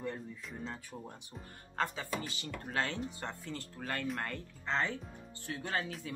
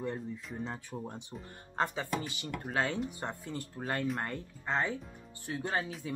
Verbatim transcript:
well with your natural one. So after finishing to line, so I finished to line my eye, so you're gonna need the